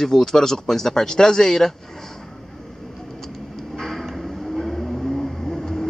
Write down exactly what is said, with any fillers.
volts para os ocupantes da parte traseira.